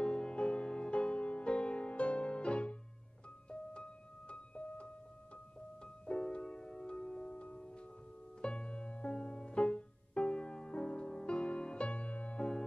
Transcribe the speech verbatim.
(no speech)